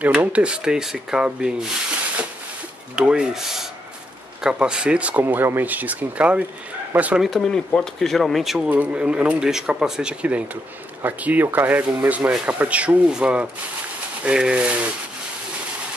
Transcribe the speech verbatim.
Eu não testei se cabem dois capacetes, como realmente diz que cabe, mas pra mim também não importa, porque geralmente eu, eu, eu não deixo o capacete aqui dentro. Aqui eu carrego mesmo é, capa de chuva, é,